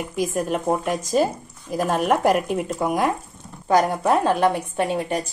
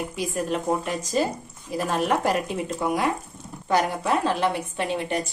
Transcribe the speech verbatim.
Egg piece இதில் போட்டாச்சு. இதை நல்லா பிரட்டி விட்டுக்கோங்க. பாருங்க, இப்போ நல்லா மிக்ஸ் பண்ணி விட்டாச்சு.